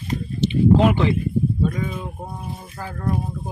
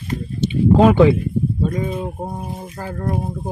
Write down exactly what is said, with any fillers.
କଣ କହିଲେ କହିଲେ କଣ